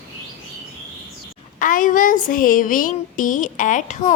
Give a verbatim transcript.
I was having tea at home.